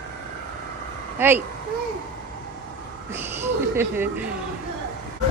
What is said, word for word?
Hey.